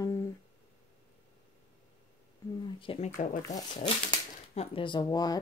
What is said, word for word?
Um, I can't make out what that says. Oh, there's a wad.